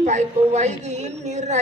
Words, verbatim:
बायको बाई घेईन मी